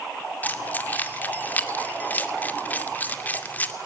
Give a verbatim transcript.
(no speech)